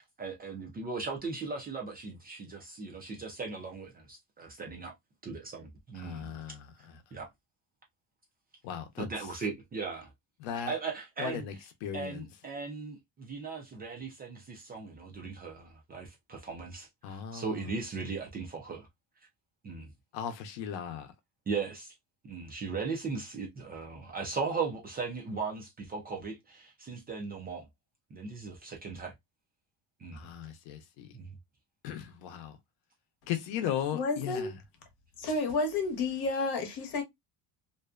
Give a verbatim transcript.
and, and people were shouting Sheila Sheila, but she she just you know she just sang along with us, uh, standing up to that song. Uh, yeah. Wow. But that was it. Yeah. That and, and, what an experience. And and Veena rarely sang this song, you know, during her live performance. Oh. So it is really, I think, for her. Mm. Oh, for Sheila. Yes. Mm, she rarely sings it. Uh, I saw her sang it once before COVID. Since then, no more. Then this is the second time. Mm. Ah, I see, I see. Mm. Wow. Because, you know, wasn't, yeah. Sorry, wasn't Dia, she sang